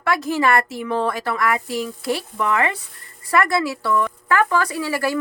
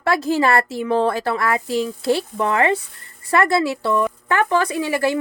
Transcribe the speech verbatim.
pag hinati mo itong ating cake bars sa ganito, tapos inilagay mo